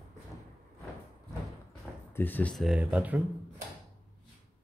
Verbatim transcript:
This is the bathroom.